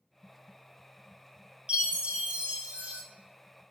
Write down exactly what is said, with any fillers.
(no speech)